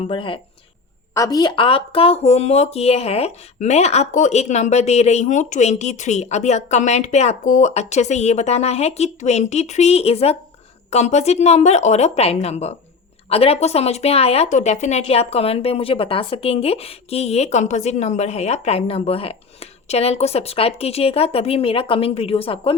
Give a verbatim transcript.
Number है। अभी आपका होमवर्क ये है, मैं आपको एक नंबर दे रही हूँ तेईस। अभी कमेंट पे आपको अच्छे से ये बताना है कि तेईस इज़ अ कंपोजिट नंबर और अ प्राइम नंबर। अगर आपको समझ में आया तो डेफिनेटली आप कमेंट पे मुझे बता सकेंगे कि ये कंपोजिट नंबर है या प्राइम नंबर है। चैनल को सब्सक्राइब कीजिएगा, तभी मेरा कमिंग वीडियोस आपको